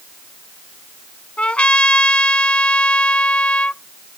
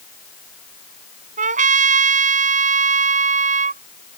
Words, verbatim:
(no speech)